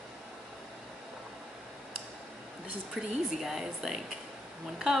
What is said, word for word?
this is pretty easy, guys. Like, one cup.